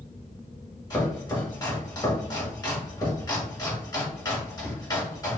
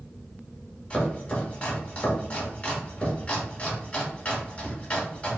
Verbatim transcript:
(no speech)